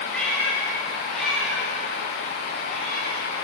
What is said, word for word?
(no speech)